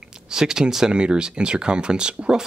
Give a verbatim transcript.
sixteen centimeters in circumference, roughly